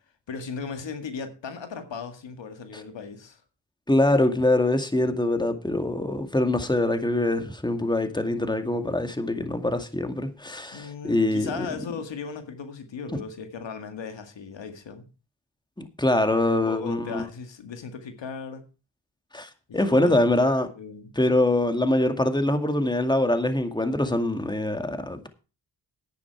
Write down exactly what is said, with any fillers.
Pero siento que me sentiría tan atrapado sin poder salir del país. Claro, claro, es cierto, ¿verdad? Pero, pero no sé, ¿verdad? Creo que soy un poco adicto al internet como para decirle que no para siempre. Mm, quizá Y eso sería un aspecto positivo, luego, si es que realmente es así, adicción. Un claro, poco te vas a mm, des- desintoxicar es bueno también, y... ¿verdad? eh, Pero la mayor parte de las oportunidades laborales que encuentro son eh,